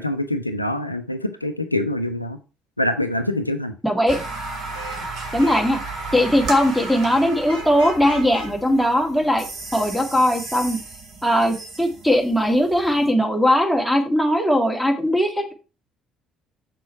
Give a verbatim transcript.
Trong cái chương trình đó em thấy thích cái cái kiểu nội dung đó và đặc biệt là thích thì Trấn Thành. Đồng ý. Trấn Thành nha. Chị thì không, chị thì nói đến cái yếu tố đa dạng ở trong đó, với lại hồi đó coi xong uh, cái chuyện mà Hiếu thứ hai thì nổi quá rồi, ai cũng nói rồi, ai cũng biết hết